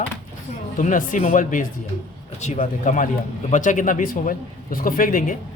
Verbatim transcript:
तुमने अस्सी मोबाइल बेच दिया, अच्छी बात है, कमा लिया, तो बचा कितना बीस मोबाइल, तो उसको फेंक देंगे।